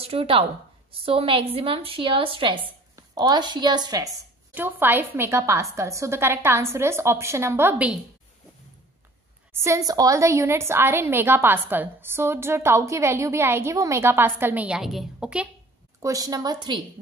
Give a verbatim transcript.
to tau. So maximum shear stress or shear stress to five megapascal. So the correct answer is option number B. Since all the units are in megapascal, so जो tau की value भी आएगी वो megapascal में ही आएगी. Okay. Question number three.